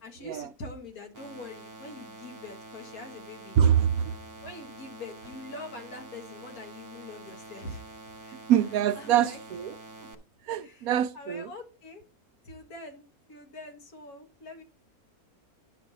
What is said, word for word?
And she used yeah. to tell me that don't worry, when you give birth, because she has a baby, when you give birth, you love another person more than you even love yourself. that's that's like, true. That's I true. Mean, okay, till then, till then. So let me